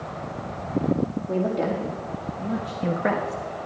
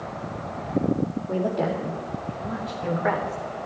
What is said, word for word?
We looked at him, much impressed.